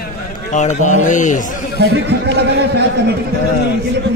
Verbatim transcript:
अड़तालीस